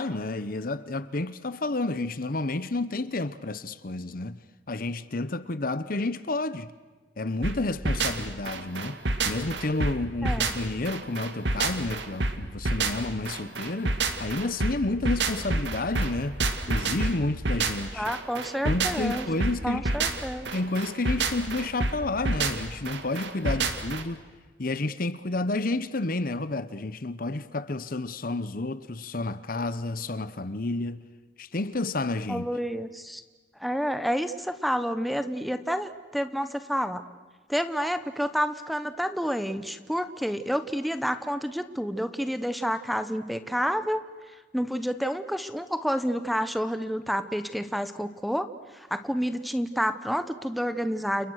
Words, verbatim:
né? E é bem o que tu tá falando, a gente normalmente não tem tempo para essas coisas, né? A gente tenta cuidar do que a gente pode. É muita responsabilidade, né? Mesmo tendo um é. companheiro, como é o teu caso, né? Que você não é uma mãe solteira, ainda assim é muita responsabilidade, né? Exige muito da gente. Ah, com certeza. Tem coisas que, com a gente, certeza. Tem coisas que a gente tem que deixar pra lá, né? A gente não pode cuidar de tudo. E a gente tem que cuidar da gente também, né, Roberta? A gente não pode ficar pensando só nos outros, só na casa, só na família. A gente tem que pensar na gente. Ô, Luiz, é, é isso que você falou mesmo, e até teve bom você falar. Teve uma época que eu tava ficando até doente, porque eu queria dar conta de tudo. Eu queria deixar a casa impecável, não podia ter um, um cocôzinho do cachorro ali no tapete que ele faz cocô, a comida tinha que estar pronta, tudo organizado.